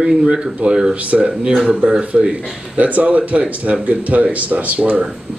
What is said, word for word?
green record player sat near her bare feet. That's all it takes to have good taste, I swear.